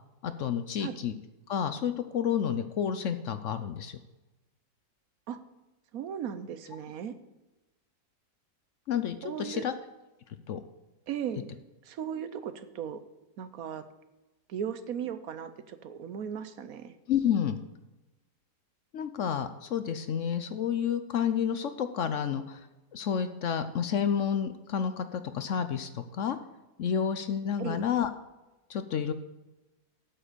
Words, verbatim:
あと、あの、地はい。域とか、そういうところのね、コールセンターがあるんですよ。あ、そうなんですね。なんで、ちょっそういうと調べてみるとええ、出てそういうとこちょっと、なんか、利用してみようかなってちょっと思いましたね。うん。なんか、そうですね、そういう感じの外からの、そういった、ま、専門家の方とかサービスとか利用しなええ。がら、ちょっといろ